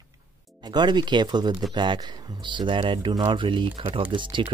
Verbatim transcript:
I gotta be careful with the pack so that I do not really cut off the sticker